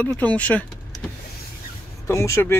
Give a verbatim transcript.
to muszę to muszę biegać.